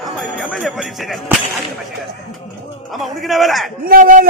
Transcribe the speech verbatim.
ஆமா எம்எல்ஏ பதிவு செய்யறாரு. ஆமா உனக்கு என்ன வேலை? என்ன வேலை?